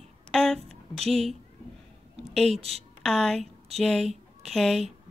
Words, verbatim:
F, G, H, I, J, K,